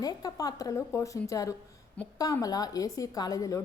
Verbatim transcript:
అనేక పాత్రలు పోషించారు. ముక్కామల ఏసీ కాలేజీలో